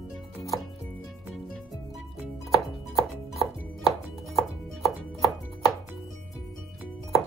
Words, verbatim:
(no speech)